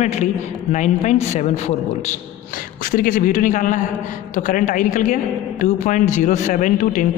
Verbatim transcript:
Nine point seven four volts. उस तरीके से वी टू निकालना है तो करंट आई निकल गया two point zero seven to ten